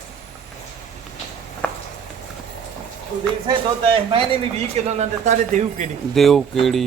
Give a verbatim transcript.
ਕੁਲਦੀਪ ਸਿੰਘ ਦੁੱਧ ਇਸ ਮਹੀਨੇ ਵੀ ਵੀਹ ਕਿਲੋ ਨਾਲ ਦਿੱਤਾ ਤੇ ਦੇਊ ਕਿਹੜੀ ਦੇਊ ਕਿਹੜੀ